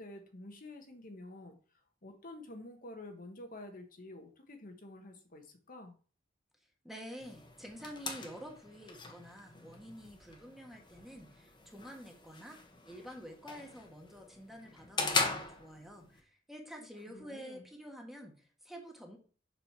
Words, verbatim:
네, 동시에 생기면 어떤 전문가를 먼저 가야 될지 어떻게 결정을 할 수가 있을까? 네, 증상이 여러 부위에 있거나 원인이 불분명할 때는 종합내과나 일반 외과에서 먼저 진단을 받아보는 게 좋아요. 일 차 진료 후에 그렇군요. 필요하면 세부 점,